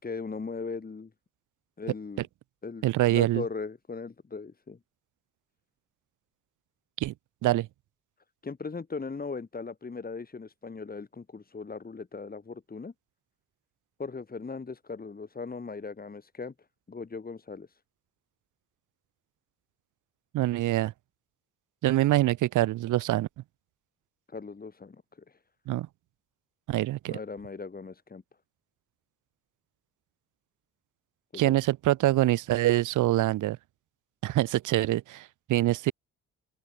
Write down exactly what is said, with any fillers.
que uno mueve el, el, el, el, el rey, la el... torre con el rey, sí. ¿Quién? Dale. ¿Quién presentó en el noventa la primera edición española del concurso La Ruleta de la Fortuna? Jorge Fernández, Carlos Lozano, Mayra Gámez Camp, Goyo González. No, ni idea. Yo me imagino que Carlos Lozano. Carlos Lozano, ok. No. Mayra, ¿qué? Era Mayra Gómez Camp. ¿Quién es el protagonista de Zoolander? Eso es chévere. Bien,